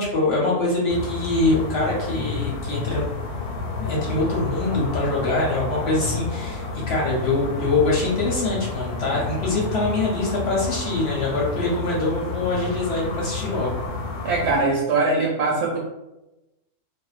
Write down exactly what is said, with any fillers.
Tipo, é uma coisa meio que o cara que, que entra, entra em outro mundo pra jogar, né? Alguma coisa assim. E cara, eu, eu achei interessante, mano. Tá? Inclusive tá na minha lista pra assistir, né? Já agora tu recomendou, eu vou agilizar ele pra assistir logo. É, cara, a história ele passa do